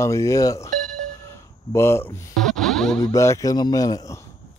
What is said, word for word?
Yet, but we'll be back in a minute.